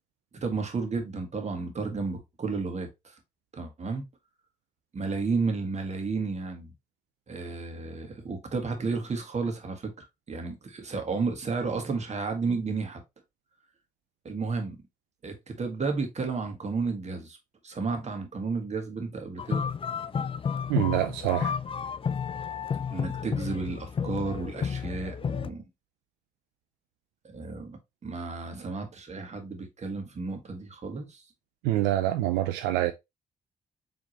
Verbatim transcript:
كتاب مشهور جدا طبعا، مترجم بكل اللغات. تمام. ملايين من الملايين يعني. آه وكتاب هتلاقيه رخيص خالص على فكرة، يعني سع- عمر سعره أصلا مش هيعدي مية جنيه حتى. المهم، الكتاب ده بيتكلم عن قانون الجذب. سمعت عن قانون الجذب انت قبل كده؟ لا صراحة. انك تجذب الافكار والاشياء. آه، ما سمعتش اي حد بيتكلم في النقطة دي خالص. لا لا، ما مرش عليا.